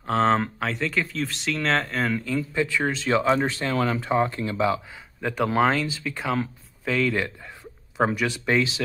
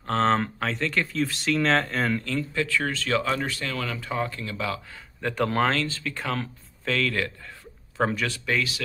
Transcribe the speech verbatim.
Um, I think if you've seen that in ink pictures, you'll understand what I'm talking about, that the lines become faded from just basic